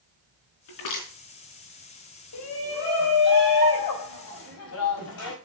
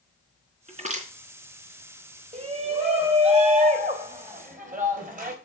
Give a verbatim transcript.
(no speech)